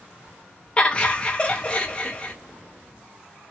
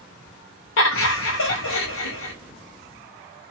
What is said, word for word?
(no speech)